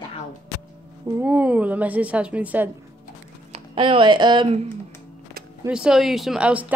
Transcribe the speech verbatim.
Down. Ooh, the message has been sent. Anyway, um, let me show you some else.